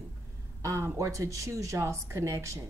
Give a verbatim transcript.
um, or to choose y'all's connection.